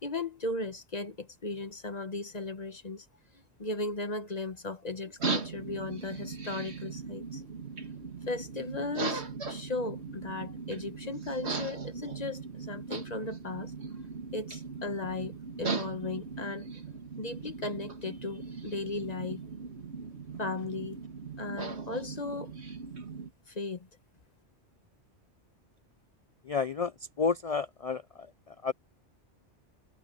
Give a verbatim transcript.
Even tourists can experience some of these celebrations, giving them a glimpse of Egypt's culture beyond the historical sites. Festivals show that Egyptian culture isn't just something from the past, it's alive, evolving, and deeply connected to daily life, family, and also faith. Yeah, you know, sports are, are, are